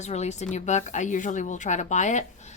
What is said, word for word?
is released a new book, I usually will try to buy it.